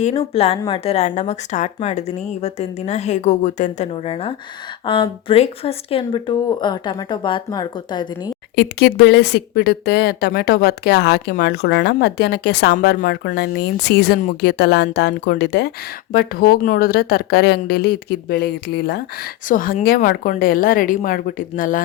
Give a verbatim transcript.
ಏನು ಪ್ಲ್ಯಾನ್ ಮಾಡ್ದೆ, ರ್ಯಾಂಡಮಾಗಿ ಸ್ಟಾರ್ಟ್ ಮಾಡಿದ್ದೀನಿ. ಇವತ್ತಿನ ದಿನ ಹೇಗೆ ಹೋಗುತ್ತೆ ಅಂತ ನೋಡೋಣ. ಬ್ರೇಕ್ಫಾಸ್ಟ್ಗೆ ಅಂದ್ಬಿಟ್ಟು ಟೊಮೆಟೊ ಬಾತ್ ಮಾಡ್ಕೊತಾ ಇದ್ದೀನಿ. ಇದ್ಕಿದ ಬೇಳೆ ಸಿಕ್ಬಿಡುತ್ತೆ, ಟೊಮೆಟೊ ಬಾತ್ಗೆ ಹಾಕಿ ಮಾಡ್ಕೊಳ್ಳೋಣ. ಮಧ್ಯಾಹ್ನಕ್ಕೆ ಸಾಂಬಾರು ಮಾಡ್ಕೊಳ್ಳೋಣ, ಇನ್ನೇನು ಸೀಸನ್ ಮುಗಿಯುತ್ತಲ್ಲ ಅಂತ ಅಂದ್ಕೊಂಡಿದ್ದೆ. ಬಟ್ ಹೋಗಿ ನೋಡಿದ್ರೆ ತರಕಾರಿ ಅಂಗಡಿಯಲ್ಲಿ ಇದ್ಕಿದ ಬೇಳೆ ಇರಲಿಲ್ಲ. ಸೊ ಹಾಗೆ ಮಾಡಿಕೊಂಡೆ, ಎಲ್ಲ ರೆಡಿ ಮಾಡಿಬಿಟ್ಟಿದ್ನಲ್ಲ.